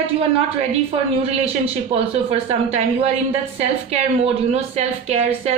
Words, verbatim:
You are not ready for new relationship also for some time. You are in that self-care mode, you know, self-care, self